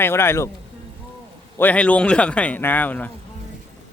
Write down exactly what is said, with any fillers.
ให้ก็ได้ลูกโอ้ยให้ลุงเลือกให้นะมันมา